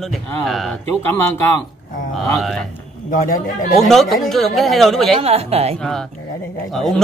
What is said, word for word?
À, chú cảm ơn con. À, rồi để, để, để, uống nước cũng chưa thấy đâu nữa vậy. À, uống